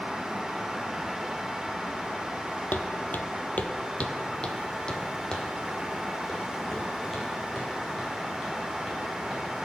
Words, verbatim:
(no speech)